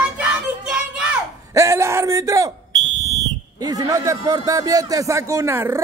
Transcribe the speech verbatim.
¡El árbitro! Y si no te portas bien, te saco una roja.